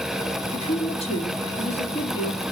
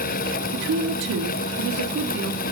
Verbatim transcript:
Between the two, there was a good deal